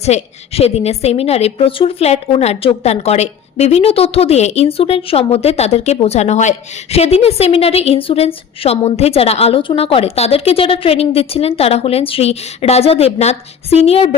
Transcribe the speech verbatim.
সেদিনের সেমিনারে প্রচুর ফ্ল্যাট ওনার যোগদান করে। বিভিন্ন তথ্য দিয়ে ইন্স্যুরেন্স সম্বন্ধে তাদেরকে বোঝানো হয়। সেদিনের সেমিনারে ইন্স্যুরেন্স সম্বন্ধে যারা আলোচনা করে তাদেরকে যারা ট্রেনিং দিচ্ছিলেন তারা হলেন শ্রী রাজা দেবনাথ, সিনিয়র